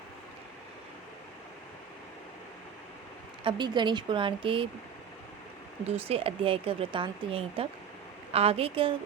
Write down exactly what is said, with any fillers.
अभी गणेश पुराण के दूसरे अध्याय का वृतांत यहीं तक। आगे का